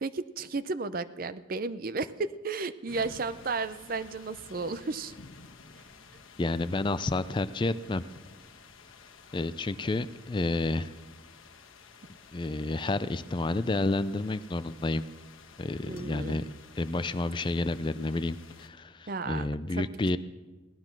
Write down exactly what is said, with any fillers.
Peki tüketim odaklı yani benim gibi yaşam tarzı sence nasıl olur? Yani ben asla tercih etmem. E, çünkü e, e, her ihtimali değerlendirmek zorundayım. E, yani Hmm. e, başıma bir şey gelebilir, ne bileyim. Ya E, büyük tabii ki. bir